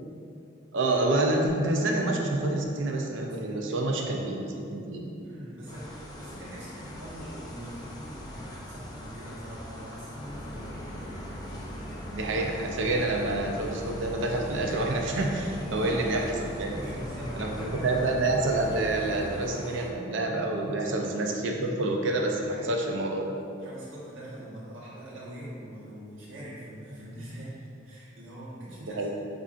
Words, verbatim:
اه، هو انا كنت مستني الماتش عشان خاطر ستينا بس انه يكون هنا، بس هو الماتش كان جامد زي ما انت قلت. امم بس بس يعني سبورتنج برضه المفروض يتعلموا شويه كده ان هو مثلا دي حقيقة احنا اتفاجئنا لما ترابيز سكوت ده دخل في الاخر واحنا مش هو ايه اللي بيحصل يعني. بالظبط. لما كنت فاهم بقى ده هيحصل قبل قبل راس المنيا كلها بقى، وبيحصل في ناس كتير بتدخل وكده، بس ما حصلش الموضوع ده. ترافيس سكوت دخل مره واحده لقوا ايه و- وشارك في في النزال اللي هو ما كانتش دي بتحصل. حقيقة.